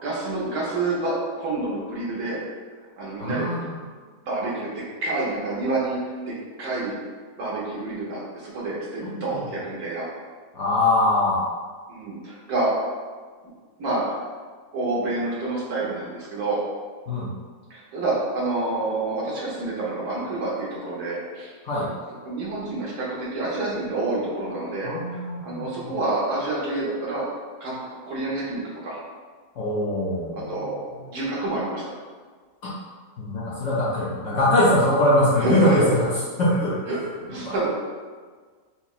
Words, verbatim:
ガスのガスコンロのグリルで、あのみんなでバーベキュー、でっかい、なんか庭にでっかいバーベキューグリルがあって、そこでステーキドーンって焼くみたいな。ああ。うん。が、まあ、欧米の人のスタイルなんですけど、うん、ただ、あのー、私が住んでたのがバンクーバーっていうところで、はい、日本人が比較的アジア人が多いところなので、あのそこはアジア系だったらコリアン焼肉とか、おあと牛角もありました。なんかそれはがっかり。がっかりしたら怒られますけど、